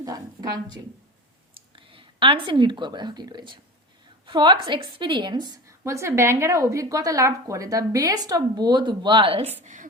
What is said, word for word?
গাংচিল। Unseen read করবো, দেখো কি রয়েছে। ফ্রগস এক্সপিরিয়েন্স বলছে ব্যাঙেরা অভিজ্ঞতা লাভ করে the best of both world's